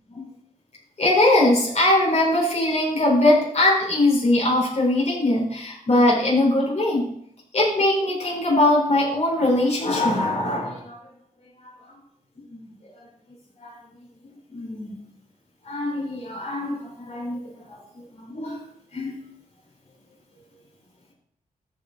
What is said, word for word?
It is. I remember feeling a bit uneasy after reading it, but in a good way. It made me think about my own relationship.